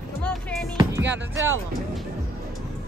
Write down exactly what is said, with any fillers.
Come on, Fanny. You gotta tell them.